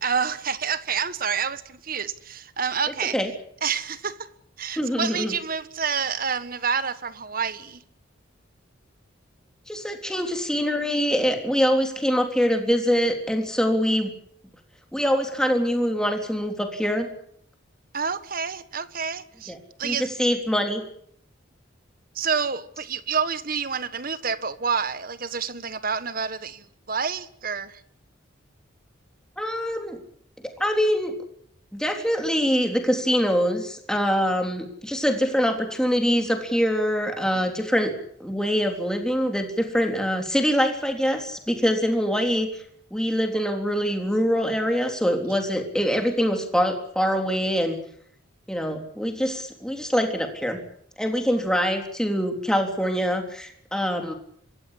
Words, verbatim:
Oh, okay, okay. I'm sorry. I was confused. Um, It's okay. okay. So what made you move to um, Nevada from Hawaii? Just a change of scenery. It, we always came up here to visit, and so we we always kind of knew we wanted to move up here. Okay, okay. Yeah. Like We just is saved money. so, but you you always knew you wanted to move there, but why? Like, is there something about Nevada that you like, or? Um, I mean, definitely the casinos. Um, just a different opportunities up here, uh, different way of living, the different uh, city life, I guess. Because in Hawaii, we lived in a really rural area, so it wasn't. It, everything was far far away, and you know, we just we just like it up here, and we can drive to California. Um,